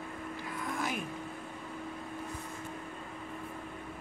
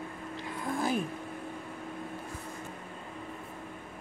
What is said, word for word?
Hi.